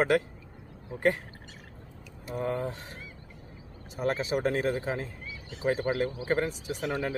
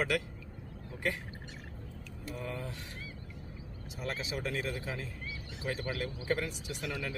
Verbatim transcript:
పడ్డాయి. ఓకే, చాలా కష్టపడ్డాను ఈరోజు, కానీ ఎక్కువైతే పడలేవు. ఓకే ఫ్రెండ్స్, చూస్తూనే ఉండండి.